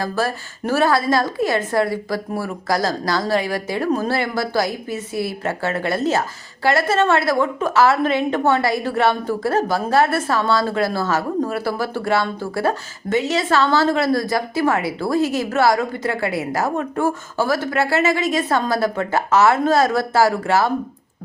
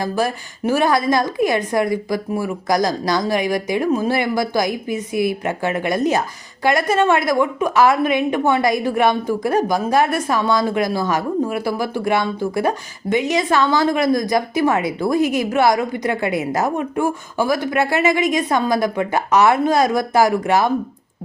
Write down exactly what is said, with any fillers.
Number ನೂರ ಹದಿನಾಲ್ಕು ಎರಡು ಸಾವಿರದ ಇಪ್ಪತ್ತ್ಮೂರು ಕಲಂ ನಾಲ್ನೂರ ಐವತ್ತೇಳು ಮುನ್ನೂರ ಎಂಬತ್ತು ಐ ಪಿ ಸಿ ಪ್ರಕರಣಗಳಲ್ಲಿ ಕಳ್ಳತನ ಮಾಡಿದ ಒಟ್ಟು ಆರುನೂರ ಎಂಟು ಪಾಯಿಂಟ್ ಐದು ಗ್ರಾಂ ತೂಕದ ಬಂಗಾರದ ಸಾಮಾನುಗಳನ್ನು ಹಾಗೂ ನೂರ ತೊಂಬತ್ತು ಗ್ರಾಂ ತೂಕದ ಬೆಳ್ಳಿಯ ಸಾಮಾನುಗಳನ್ನು ಜಪ್ತಿ ಮಾಡಿದ್ದು. ಹೀಗೆ ಇಬ್ಬರು ಆರೋಪಿತರ ಕಡೆಯಿಂದ ಒಟ್ಟು ಒಂಬತ್ತು ಪ್ರಕರಣಗಳಿಗೆ ಸಂಬಂಧಪಟ್ಟ ಆರುನೂರ ಅರವತ್ತಾರು ಗ್ರಾಂ